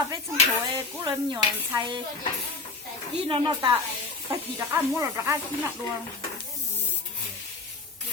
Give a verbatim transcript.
非常好诶，古人苗人菜，伊那那打打几个按摩了，打几那多。